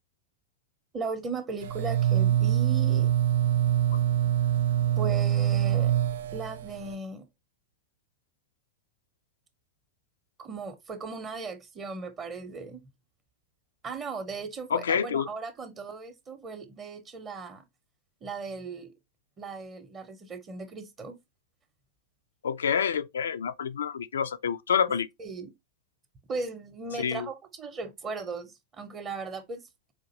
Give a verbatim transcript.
La última película que vi fue la de como fue como una de acción, me parece. Ah, no, de hecho fue, Ok, ah, te bueno, gu- ahora con todo esto fue el- de hecho la la del la de la resurrección de Cristo. ok, ok, una película religiosa. ¿Te gustó la película? Sí, pues me Sí, trajo muchos recuerdos, aunque la verdad pues